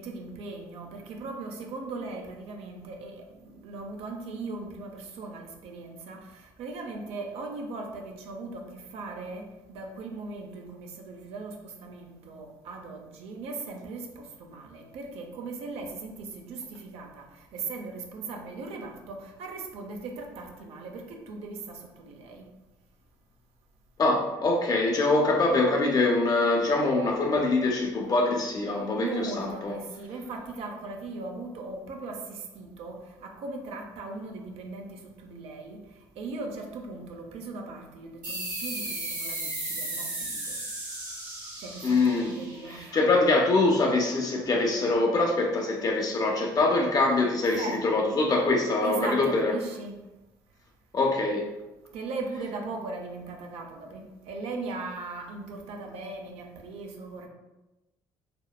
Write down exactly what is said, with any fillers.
di impegno, perché proprio secondo lei praticamente, e l'ho avuto anche io in prima persona l'esperienza, praticamente ogni volta che ci ho avuto a che fare da quel momento in cui mi è stato rifiutato lo spostamento ad oggi, mi ha sempre risposto male, perché è come se lei si sentisse giustificata, essendo responsabile di un reparto, a risponderti e trattarti male perché tu devi stare sotto di lei. Ah, ok, cioè, ho, cap- vabbè, ho capito, è una, diciamo, una forma di leadership un po' aggressiva, un po' vecchio Molto stampo. aggressiva, infatti calcola che io ho avuto, ho proprio assistito a come tratta uno dei dipendenti sotto di lei, e io a un certo punto l'ho preso da parte, gli ho detto mi spieghi perché non la riesci per no, Mm. Cioè, in pratica tu sapessi se ti avessero, però aspetta, se ti avessero accettato il cambio ti saresti Eh, ritrovato sotto a questa, ho capito esatto, bene? capisci? Ok. Che lei pure da poco era diventata capo, capì? E lei mi ha importata bene, mi ha preso.